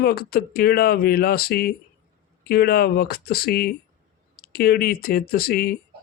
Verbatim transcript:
ਵਕਤ ਕਿਹੜਾ ਵੇਲਾ ਸੀ, ਕਿਹੜਾ ਵਕਤ ਸੀ, ਕਿਹੜੀ ਥਿੱਤ ਸੀ।